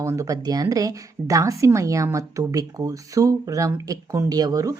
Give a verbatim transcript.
ಒಂದು ಪದ್ಯ ಅಂದರೆ ದಾಸಿಮಯ್ಯ ಮತ್ತು ಬೆಕ್ಕು ಸು ರಂ ಎಕ್ಕುಂಡಿಯವರು